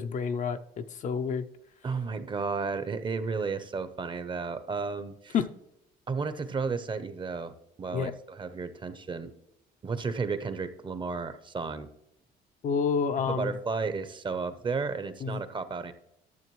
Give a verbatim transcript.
brain rot. It's so weird. Oh my god, it, it really is so funny though. Um, I wanted to throw this at you though, while I Yeah. still have your attention. What's your favorite Kendrick Lamar song? Oh, The um, Butterfly is so up there, and it's not a cop out.